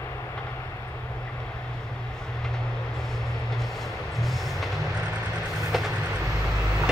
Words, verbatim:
(no speech)